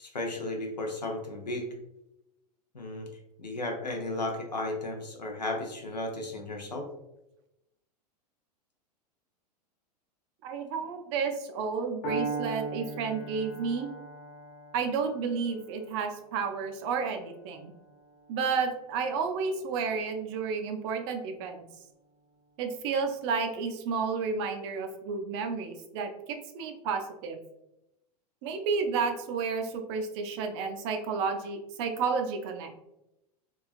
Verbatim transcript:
especially before something big. Mm, do you have any lucky items or habits you notice in yourself? I have this old bracelet a friend gave me. I don't believe it has powers or anything, but I always wear it during important events. It feels like a small reminder of good memories that keeps me positive. Maybe that's where superstition and psychology psychology connect.